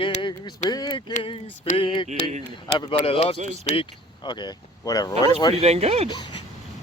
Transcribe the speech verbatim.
Speaking, speaking, everybody loves to speak. Okay, whatever. That was what, pretty what, dang good.